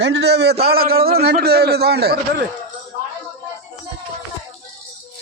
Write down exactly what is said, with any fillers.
ninety day ತಾಳ ಕಳೆದ್ರೆ ninety day ತಾಂಡೆ